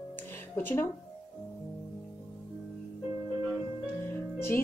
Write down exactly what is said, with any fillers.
But you know, Jesus